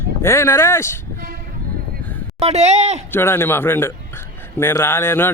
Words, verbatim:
ఏ నరేష్ చూడండి మా ఫ్రెండ్ నేను రాలేను